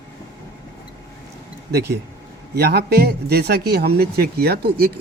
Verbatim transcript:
देखिए यहाँ पे जैसा कि हमने चेक किया तो एक